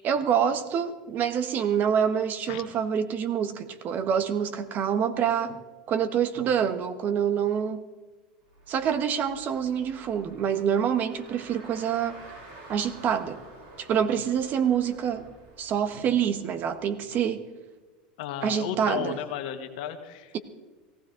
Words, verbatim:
Eu gosto, mas assim, não é o meu estilo favorito de música. Tipo, eu gosto de música calma pra quando eu tô estudando ou quando eu não. Só quero deixar um sonzinho de fundo, mas normalmente eu prefiro coisa agitada. Tipo, não precisa ser música só feliz, mas ela tem que ser Ah, o tom, né, agitada. mais agitado.